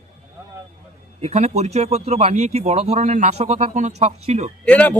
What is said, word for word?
এখানে পরিচয়পত্র বানিয়ে কি বড় ধরনের নাশকতার কোনো ছক ছিল? এরা